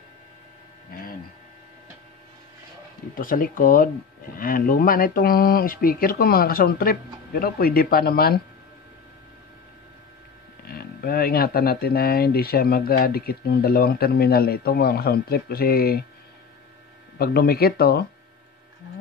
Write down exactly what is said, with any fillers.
Yan. Dito sa likod. Yan. Luma na itong speaker ko mga ka-sound trip. Pero pwede pa naman. Yan. Pero ingatan natin na hindi siya magdikit yung dalawang terminal na ito mga ka-sound trip. Kasi pag dumikit to,